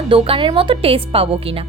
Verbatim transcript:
দোকানের মতো টেস্ট পাবো কিনা।